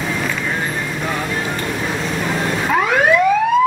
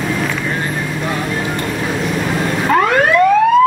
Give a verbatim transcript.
(no speech)